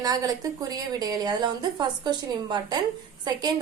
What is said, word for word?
வினாக்களுக்கு குறிய விடையளி. அதுல வந்து ஃபர்ஸ்ட் क्वेश्चन இம்பார்ட்டன்ட், செகண்ட்